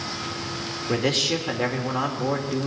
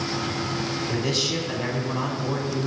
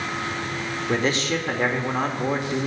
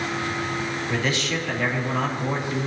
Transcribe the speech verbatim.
With this ship and everyone on board doing